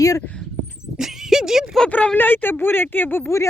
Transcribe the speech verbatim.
Дід, поправляйте буряки, бо буря